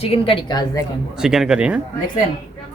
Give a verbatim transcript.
chicken curry কাজ দেখেন, chicken curry হ্যাঁ দেখছেন